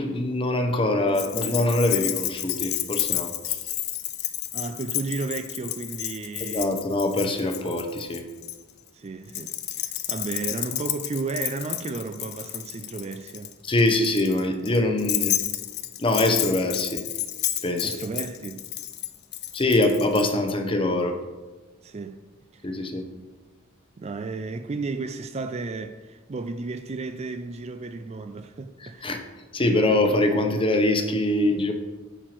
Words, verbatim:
Non ancora, no, non li avevi conosciuti, forse no. Ah, quel tuo giro vecchio, quindi... Esatto, no, ho perso i rapporti, sì. Sì, sì. Vabbè, erano un poco più... eh, erano anche loro un po' abbastanza introversi, eh. Sì, sì, sì, ma io non... No, estroversi, penso. Estroversi? Sì, ab- abbastanza anche loro. Sì. Sì, sì, sì. No, e quindi quest'estate, boh, vi divertirete in giro per il mondo. Sì, però fare i quanti della rischi in giro